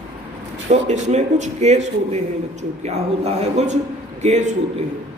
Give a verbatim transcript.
तो इसमें कुछ केस होते हैं बच्चों, क्या होता है, कुछ केस होते हैं।